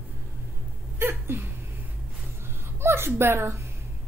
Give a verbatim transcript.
Much better.